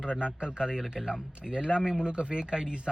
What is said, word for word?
நாட்கள் கதைகளுக்கெல்லாம் இது எல்லாமே முழுக்க ஃபேக் ஐடிஸ் தான்.